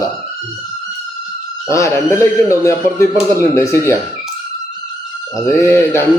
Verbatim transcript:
ആ രണ്ട് ലൈറ്റ് ഉണ്ട്, ഒന്ന് അപ്പുറത്തും ഇപ്പുറത്തുണ്ട്. ശരിയാ, അത് രണ്ട്